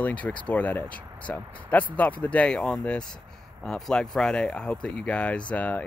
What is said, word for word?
willing to explore that edge. So that's the thought for the day on this uh, Flag Friday. I hope that you guys uh,